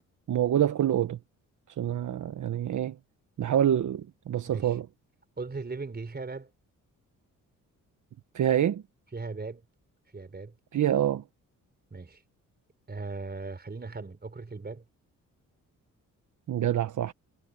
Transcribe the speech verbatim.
وموجودة في كل أوضة، عشان أنا يعني إيه بحاول أبسطها لك. ماشي. اوضه الليفنج دي فيها باب؟ فيها إيه؟ فيها باب؟ فيها باب. فيها أه. ماشي. آه خلينا اخمن، اكرة الباب. جدع صح.